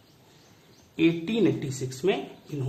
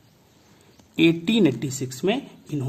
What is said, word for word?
अठारह सौ छियासी में इन्होंने